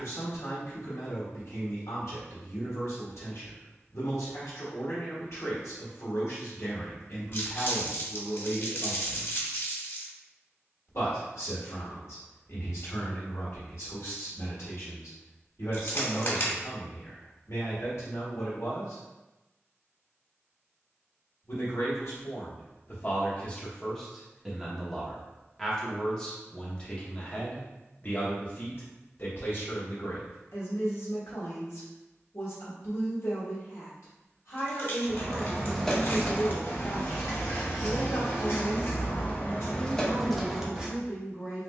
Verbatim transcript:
For some time, Cucumetto became the object of universal attention. The most extraordinary traits of ferocious daring and brutality were related of him. "But," said Franz, in his turn interrupting his host's meditations, "you had some motive for coming here. May I beg to know what it was?" When the grave was formed, the father kissed her first, and then the lover. Afterwards, one taking the head, the other the feet, they placed her in the grave. As Missus McLean's was a blue velvet hat, higher in the crowd was Major Dale Talbot, led on one side, and three onward with a drooping gray